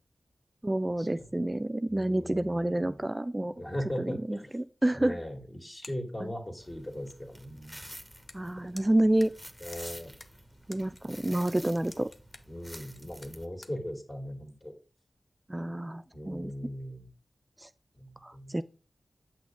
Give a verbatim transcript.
そうですね。何日で回れるのか、もうちょっとでいいんですけど。ねえ、いっしゅうかんは欲しいところですけどね。ああ、そんなにねいますかね、回るとなると。うん、まあ、ものすごい人ですからね、本当。ああ、うそうなんですね。ん。ぜ